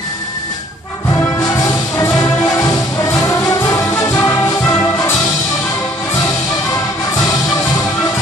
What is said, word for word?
(no speech)